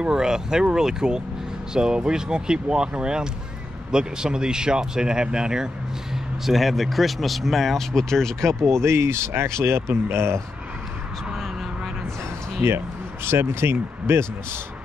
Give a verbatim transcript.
They were, uh, they were really cool. So we're just gonna keep walking around, look at some of these shops they have down here. So they have the Christmas mouse, but there's a couple of these actually up in, uh, there's one uh, right on seventeen. Yeah, seventeen business.